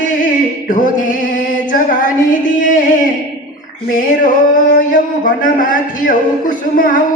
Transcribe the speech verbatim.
ढोगे जवानी दिए मेरो यौवनमा थियो कुसुम